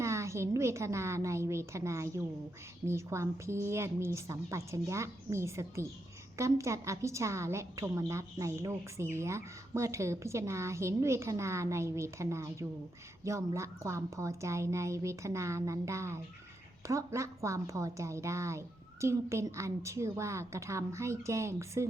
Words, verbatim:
นาเห็นเวทนาในเวทนาอยู่มีความเพียรมีสัมปชัญญะมีสติกำจัดอภิชฌาและโทมนัสในโลกเสียเมื่อเธอพิจารณาเห็นเวทนาในเวทนาอยู่ย่อมละความพอใจในเวทนานั้นได้เพราะละความพอใจได้จึงเป็นอันชื่อว่ากระทำให้แจ้งซึ่ง